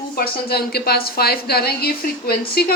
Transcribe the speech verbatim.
to person है उनके पास five गाना, ये फ्रीक्वेंसी का